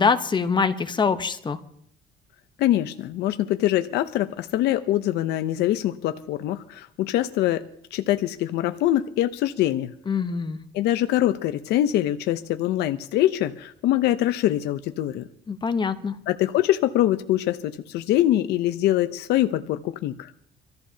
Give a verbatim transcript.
в маленьких сообществах? Конечно, можно поддержать авторов, оставляя отзывы на независимых платформах, участвуя в читательских марафонах и обсуждениях. Мгм. И даже короткая рецензия или участие в онлайн-встрече помогает расширить аудиторию. Ну, понятно. А ты хочешь попробовать поучаствовать в обсуждении или сделать свою подборку книг?